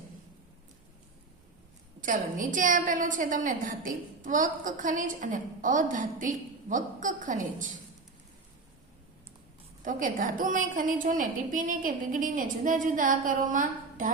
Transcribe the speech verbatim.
ચાલો નીચે આપેલો છે તમને ધાત્વિક ખનિજ અને અધાત્વિક ખનિજ. તો કે ધાતુમય ખનિજોને ટીપીને કે પીગળીને જુદા જુદા આકારોમાં